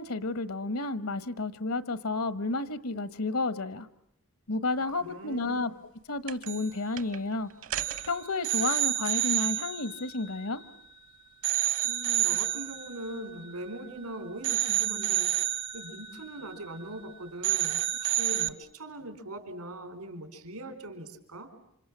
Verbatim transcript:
재료를 넣으면 맛이 더 좋아져서 물 마시기가 즐거워져요. 무가당 음. 허브티나 보리차도 좋은 대안이에요. 평소에 좋아하는 과일이나 향이 있으신가요? 음, 나 같은 경우는 레몬이나 오이는 궁금한데, 어, 민트는 아직 안 넣어봤거든. 혹시 뭐 추천하는 조합이나 아니면 뭐 주의할 점이 있을까?